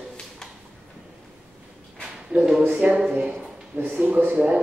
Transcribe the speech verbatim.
Los denunciantes, los cinco ciudadanos